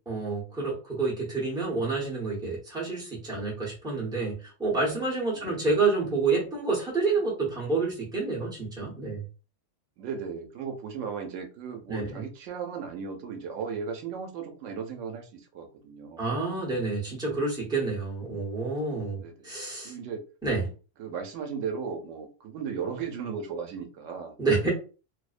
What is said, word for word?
어 그러 그거 이렇게 드리면 원하시는 거 이게 사실 수 있지 않을까 싶었는데 어 말씀하신 것처럼 제가 좀 보고 예쁜 거 사 드리는 것도 방법일 수 있겠네요 진짜. 네. 네네. 그런 거 보시면 아마 인제 그 뭐 자기 네. 취향은 아니어도 이제 '어 얘가 신경을 써 줬구나.' 이런 생각은 할 수 있을 것 같거든요. 아 네네. 진짜 그럴 수 있겠네요. 오. 네네. 그리고 인제 네. 그 말씀하신 대로 뭐 그분들 여러 개 주는 거 좋아하시니까 네.